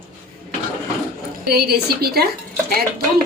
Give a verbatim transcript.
এই রেসিপিটা একদম